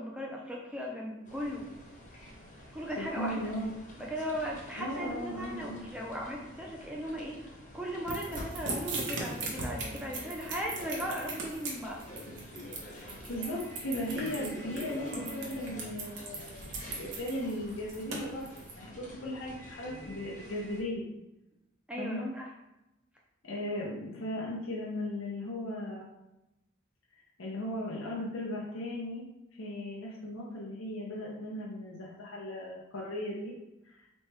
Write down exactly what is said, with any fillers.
مجال افريقيا جنب كله كله كان حاجه واحده. فكده حاسه ان مثلا لو لو عملت سيرش هتلاقي ان هما ايه كل مره المسافه بينهم كده كده كده كده لحد ما يرجعوا يقربوا تاني من بعض. بالظبط كده هي هي زي الجاذبيه بقى بص كل حاجه حركه الجاذبيه. ايوه صح. فانت لما اللي هو اللي هو الارض ترجع تاني في نفس النقطه اللي هي بدات منها من الزحزحه القاريه دي